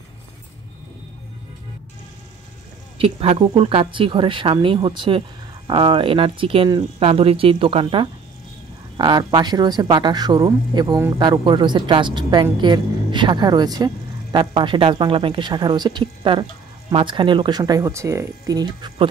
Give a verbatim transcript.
ঠিক ভাগ্যকুল কাচ্চি ঘরের সামনেই হচ্ছে এনার চিকেন তান্দুরি যে দোকানটা, আর পাশে রয়েছে বাটার শোরুম এবং তার উপরে রয়েছে ট্রাস্ট ব্যাংকের শাখা রয়েছে, তার পাশে ডাচ বাংলা ব্যাংকের শাখা রয়েছে। ঠিক তার মাঝখানে লোকেশনটাই হচ্ছে তিনি